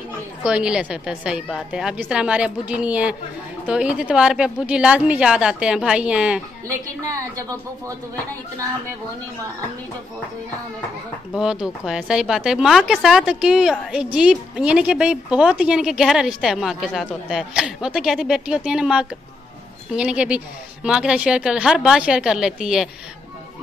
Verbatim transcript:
कोई नहीं ले सकता। सही बात है। अब जिस तरह हमारे अब्बू जी नहीं है तो ईद इतवार पे अब्बू जी लाजमी याद आते हैं, भाई हैं। लेकिन ना जब अब्बू फोत हुए ना इतना हमें वो नहीं, अम्मी जब फोत हुई ना हमें बहुत बहुत दुख है। सही बात है। माँ के साथ कि जी यानी कि भाई बहुत यानी कि गहरा रिश्ता है माँ के साथ होता है। वो तो कहती बेटी होती है ना माँ, यानी कि भी माँ के साथ शेयर कर हर बात शेयर कर लेती है।